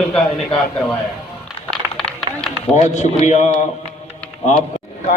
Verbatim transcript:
का इनेकार करवाया है। बहुत शुक्रिया आप